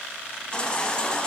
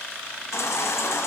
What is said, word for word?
(no speech)